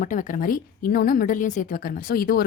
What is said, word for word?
மட்டும் வைக்கிற மாதிரி, இன்னொன்று மிடில்லையும் சேர்த்து வைக்கிற மாதிரி. ஸோ இது ஒரு